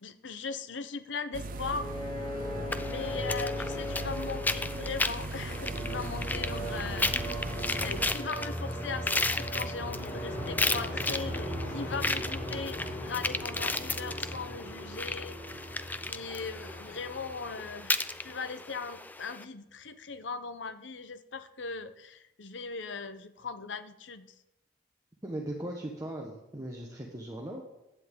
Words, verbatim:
Je je s je suis plein d'espoir, mais heu, tu sais, tu vas me manquer vraiment. Tu vas me manquer, genre, heu, qui va me forcer à sortir quand j'ai envie de rester cloîtrée, qui va m'écouter râler pendant une heure sans me juger et heu, vraiment, heu, tu vas laisser un un vide très, très grand dans ma vie et j'espère que je vais, heu, je vais prendre l'habitude. Mais de quoi tu parles? Mais je serai toujours là.